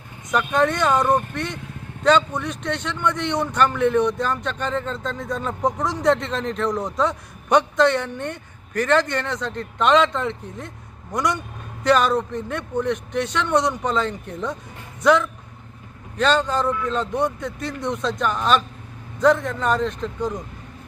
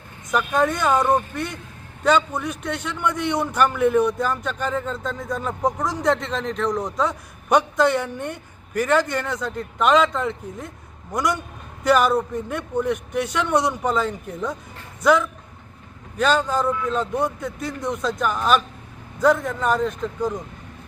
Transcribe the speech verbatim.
सकाळी आरोपी त्या पोलीस स्टेशनमध्ये येऊन थांबलेले होते. आमच्या कार्यकर्त्यांनी त्यांना पकडून त्या ठिकाणी ठेवलं होतं. फक्त यांनी फिर्याद घेण्यासाठी टाळाटाळ केली म्हणून त्या आरोपींनी पोलीस स्टेशनमधून पलायन केलं. जर या आरोपीला दोन ते तीन दिवसाच्या आत जर यांना अरेस्ट करून